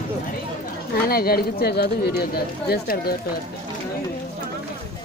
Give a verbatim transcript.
ఆయన అడిగితే కాదు వీడియో కాదు జస్ట్ అడుగుతారు.